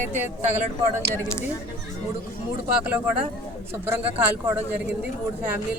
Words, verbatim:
అయితే తగలడిపోవడం జరిగింది. మూడు మూడు పాకలో కూడా శుభ్రంగా కాలిపోవడం జరిగింది. మూడు ఫ్యామిలీలు